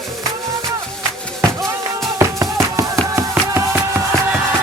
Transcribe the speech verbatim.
(no speech)